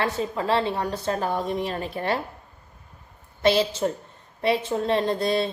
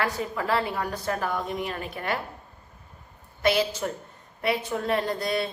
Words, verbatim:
Translate பண்ணால் நீங்கள் understand ஆகுவீங்கன்னு நினைக்கிறேன். பெயர்ச்சொல். பெயர்ச்சொல்னா என்னது?